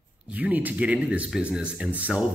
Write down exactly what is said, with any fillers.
You need to get into this business and sell